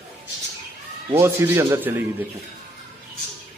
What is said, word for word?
वो सीधी अंदर चलेगी। देखो